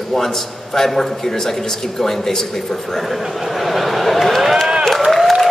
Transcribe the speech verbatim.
Once, if I had more computers, I could just keep going basically for forever.